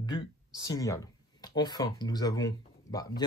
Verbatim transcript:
du signal. Enfin, nous avons bah, bien